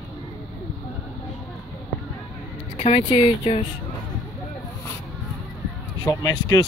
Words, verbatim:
It's coming to you, Josh. Shopmasters.